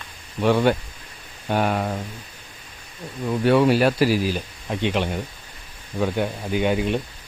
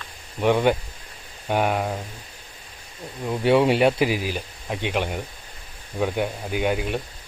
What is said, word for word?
വെറുതെ ഉപയോഗമില്ലാത്ത രീതിയിൽ ആക്കി കളഞ്ഞത് ഇവിടുത്തെ അധികാരികൾ